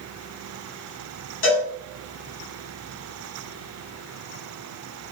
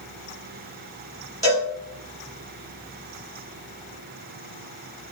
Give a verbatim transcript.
(no speech)